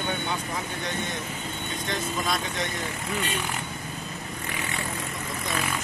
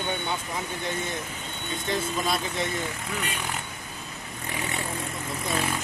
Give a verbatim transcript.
भाई मास्क पहन के जाइए, डिस्टेंस बना के जाइए, सब हम मतलब बोलते हैं।